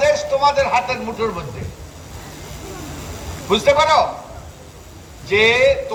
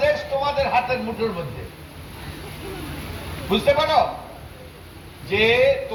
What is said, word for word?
দেশ তোমাদের হাতের মুঠোর মধ্যে। বুঝতে পারো যে